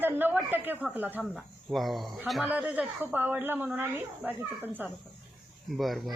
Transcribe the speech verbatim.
नव्वद टक्के खोकला थांबला. वा वा, आम्हाला रिझल्ट खूप आवडला म्हणून आम्ही बाकीचे पण चालू करतो. बरं बरं.